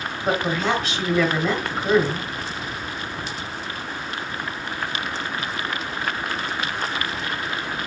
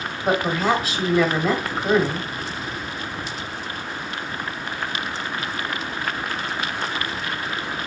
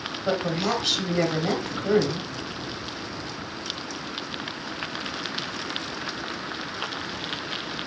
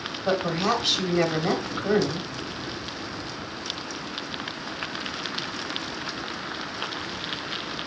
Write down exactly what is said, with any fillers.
but perhaps you never met the Colonel.